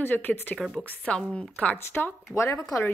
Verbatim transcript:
Use your kids sticker books, some cardstock, whatever color